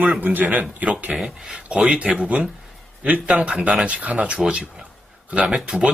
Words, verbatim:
문제는 이렇게 거의 대부분 일 단 간단한 식 하나 주어지고요. 그 다음에 두 번째